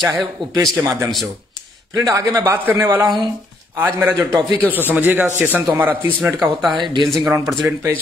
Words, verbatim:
चाहे वो पेज के माध्यम से हो। फ्रेंड, आगे मैं बात करने वाला हूं, आज मेरा जो टॉपिक है उसको समझिएगा। सेशन तो हमारा तीस मिनट का होता है, डीएनसी ग्राउंड प्रेसिडेंट पेज